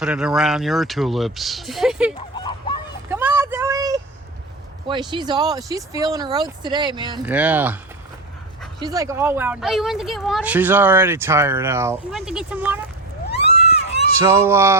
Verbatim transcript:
Put it around your tulips. Come on, Zoe. Boy, she's all she's feeling her oats today, man. Yeah. She's like all wound up. Oh, you went to get water? She's already tired out. You went to get some water? So, uh...